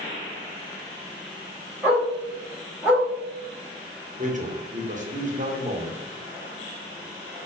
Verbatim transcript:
Rachel, we must use not a moment.